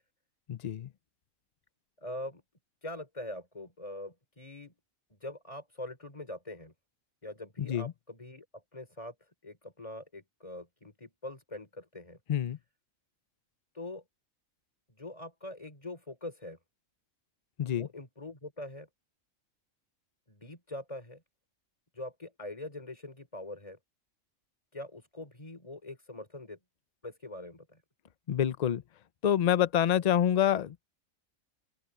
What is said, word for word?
जी। अ, क्या लगता है आपको अ, कि जब आप सॉलिट्यूड में जाते हैं या जब भी जी। आप कभी अपने साथ एक अपना एक अ, कीमती पल स्पेंड करते हैं, हुँ। तो जो आपका एक जो फ़ोकस है, जी। वो इम्प्रूव होता है, डीप जाता है, जो आपके आइडिया जनरेशन की पावर है, क्या उसको भी वो एक समर्थन देता है? इसके बारे में बताएँ? बिल्कुल। तो मैं बताना चाहूँगा